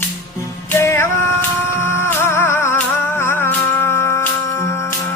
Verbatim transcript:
దేవా